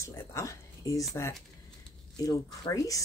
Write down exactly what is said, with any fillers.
leather is that it'll crease